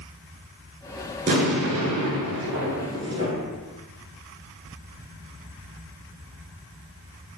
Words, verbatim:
(no speech)